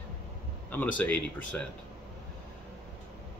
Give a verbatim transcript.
I'm going to say eighty percent.